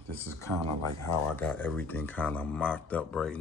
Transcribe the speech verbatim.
This is kind of like how I got everything kind of mocked up right now.